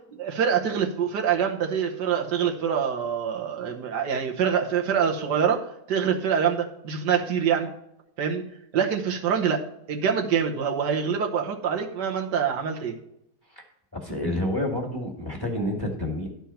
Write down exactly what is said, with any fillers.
فرقه تغلب فرقه جامده، تغلب فرقه تغلب فرقه يعني فرقه فرقه صغيره تغلب فرقه جامده، دي شفناها كتير يعني، فاهمني؟ لكن في الشطرنج لا، الجامد جامد وه- وهيغلبك وهيحط عليك مهما انت عملت ايه. اصل الهوايه برضو محتاج ان انت تنميه